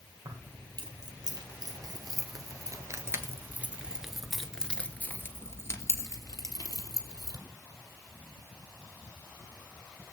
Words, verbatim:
(no speech)